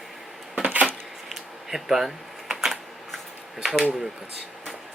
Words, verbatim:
햇반, 서울을 같이